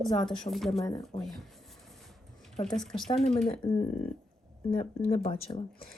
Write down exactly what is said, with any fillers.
затишок для мене. Ой, проте з каштанами не, не, не бачила.